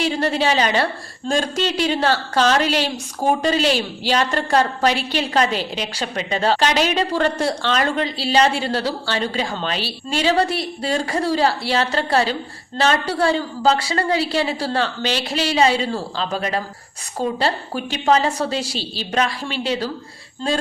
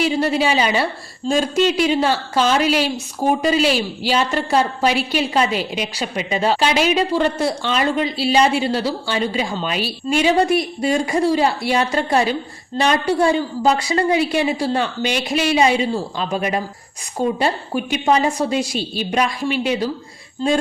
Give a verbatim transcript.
ഇരുന്നതിനാലാണ് നിർത്തിയിട്ടിരുന്ന കാറിലെയും സ്കൂട്ടറിലെയും യാത്രക്കാർ പരിക്കേൽക്കാതെ രക്ഷപ്പെട്ടത്. കടയുടെ പുറത്ത് ആളുകൾ ഇല്ലാതിരുന്നതും അനുഗ്രഹമായി. നിരവധി ദീർഘദൂര യാത്രക്കാരും നാട്ടുകാരും ഭക്ഷണം കഴിക്കാനെത്തുന്ന മേഖലയിലായിരുന്നു അപകടം. സ്കൂട്ടർ കുറ്റിപ്പാല സ്വദേശി ഇബ്രാഹിമിന്റേതും